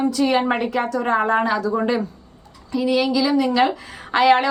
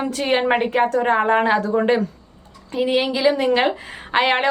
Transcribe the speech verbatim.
ചെയ്യാൻ മടിക്കാത്ത ഒരാളാണ്. അതുകൊണ്ട് ഇനിയെങ്കിലും നിങ്ങൾ അയാളെ